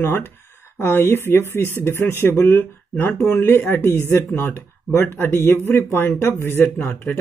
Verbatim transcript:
naught uh, if f is differentiable not only at z naught but at every point of z naught, right?